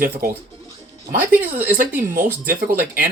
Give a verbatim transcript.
difficult. In my opinion, it's like the most difficult like anime